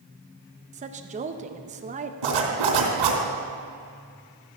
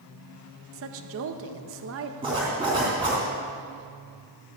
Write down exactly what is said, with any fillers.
Such jolting and sliding.